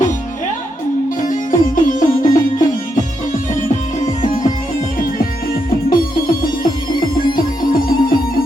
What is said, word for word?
(no speech)